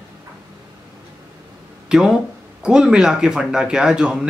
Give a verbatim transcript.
क्यों? कुल मिला के फंडा क्या है जो हमने